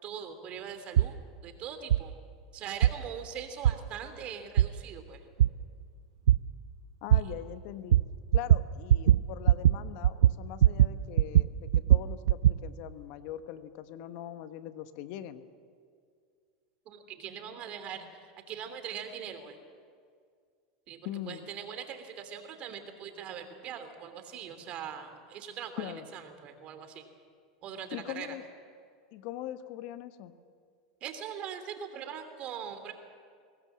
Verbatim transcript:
todo, pruebas de salud, de todo tipo. O sea, era como un censo bastante reducido, pues. Ah, ya, ya entendí. Claro, y por la demanda, o sea, más allá de que, de que todos los que apliquen sean mayor calificación o no, más bien es los que lleguen. Como que quién le vamos a dejar, a quién le vamos a entregar el dinero, güey. Sí, porque Mm, puedes tener buena calificación, pero también te pudiste haber copiado o algo así. O sea, hecho trampa en el claro. examen, pues, o algo así. O durante ¿Y la cómo, carrera. des- ¿Y cómo descubrían eso? Eso lo hacen con pruebas con pruebas